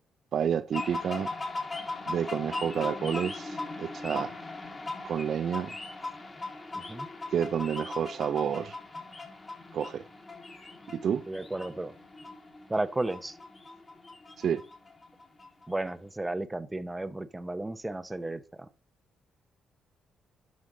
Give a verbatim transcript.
paella típica de conejo caracoles hecha con leña, uh-huh. que es donde mejor sabor coge. ¿Y tú? Estoy de acuerdo, pero caracoles. Sí. Bueno, eso será alicantino, ¿eh? Porque en Valencia no se le echa.